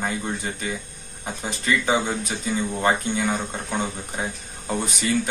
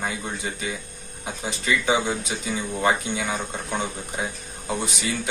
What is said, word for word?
ನಾಯಿಗಳ ಜೊತೆ ಅಥವಾ ಸ್ಟ್ರೀಟ್ ಡಾಗ್ ಜೊತೆ ನೀವು ವಾಕಿಂಗ್ ಏನಾದ್ರು ಕರ್ಕೊಂಡು ಹೋಗ್ಬೇಕಾರೆ ಅವು ಸೀನ್